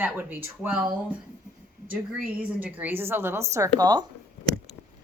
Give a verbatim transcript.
That would be twelve degrees, and degrees is a little circle.